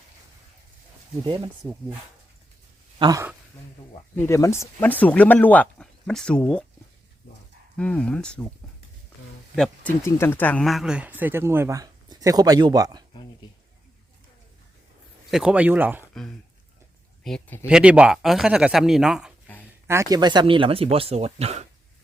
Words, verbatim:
นี่เด้มันสุกอยู่อ้าวนี่เด้มันมันสุกหรือมันลวกมันสุกอืมมันสุกแบบจริงๆจังๆมากเลยใส่จักหน่วยปะใส่ครบอายุบ่ใส่ครบอายุเหรอเพชรเพชรดีบ่เออข้าถ้ากับซ้ำนี่เนาะอ่ะเก็บไว้ซ้ำนี่แหละมันสีบดสด